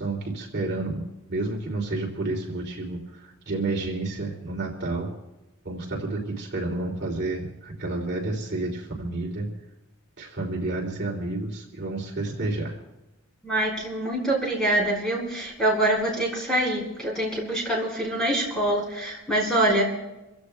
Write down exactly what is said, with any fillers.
estão aqui te esperando, mesmo que não seja por esse motivo de emergência no Natal. Vamos estar todos aqui te esperando, vamos fazer aquela velha ceia de família, de familiares e amigos, e vamos festejar. Mike, muito obrigada, viu? Eu agora vou ter que sair, porque eu tenho que buscar meu filho na escola. Mas olha,